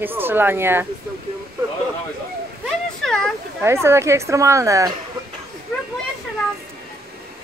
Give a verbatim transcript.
Jest strzelanie. To jest takie ekstremalne. Spróbuję strzelać.